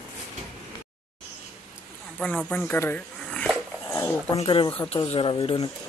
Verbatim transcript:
अपन open करे open करे वक्त जरा वीडियो